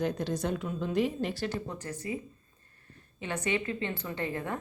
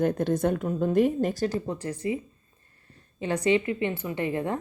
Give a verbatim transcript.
అయితే రిజల్ట్ ఉంటుంది. Next tip వచ్చేసి ఇలా సేఫ్టీ పిన్స్ ఉంటాయి కదా,